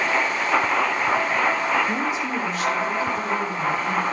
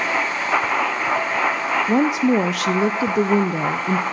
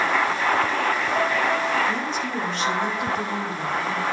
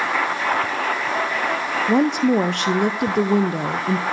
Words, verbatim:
Once more she lifted the window and